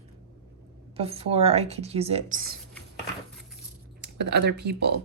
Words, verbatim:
before I could use it with other people.